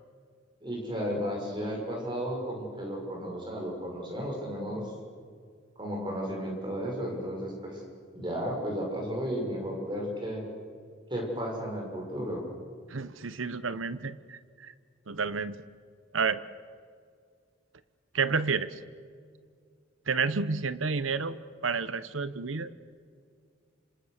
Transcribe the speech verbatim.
Y que además ya el pasado como que lo cono- o sea, lo conocemos, tenemos como conocimiento de eso, entonces pues ya, pues ya pasó y mejor ver qué, qué pasa en el futuro. Sí, sí, totalmente, totalmente. A ver, ¿qué prefieres? ¿Tener suficiente dinero para el resto de tu vida